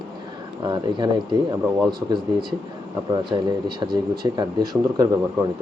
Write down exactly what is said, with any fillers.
আর এখানে একটি আমরা ওয়াল শোকেস দিয়েছি, আপনারা চাইলে এটি সাজিয়ে গুছিয়ে কাঠ দিয়ে সুন্দর করে ব্যবহার করে নিতে